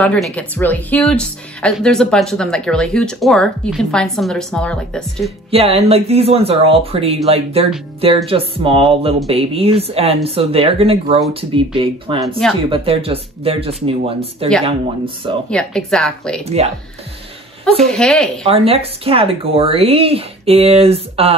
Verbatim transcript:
under and it gets really huge. Uh, there's a bunch of them that get really huge, or you can find some that are smaller like this too. Yeah, and like these ones are all pretty, like they're they're just small little babies, and so they're gonna grow to be big plants yeah. too, but they're just they're just new ones. They're yeah. young ones, so. Yeah, exactly. Yeah. Okay. So our next category is uh